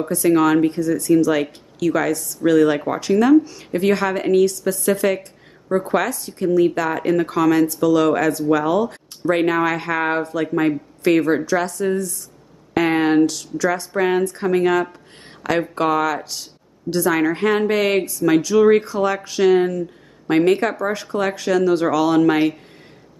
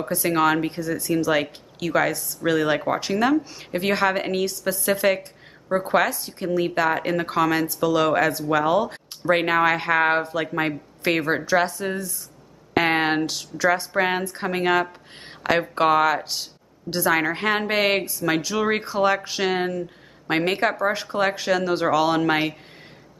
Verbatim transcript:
focusing on because it seems like you guys really like watching them. If you have any specific requests, you can leave that in the comments below as well. Right now I have like my favorite dresses and dress brands coming up. I've got designer handbags, my jewelry collection, my makeup brush collection. Those are all on my